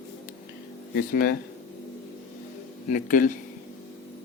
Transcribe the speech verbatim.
इसमें निकिल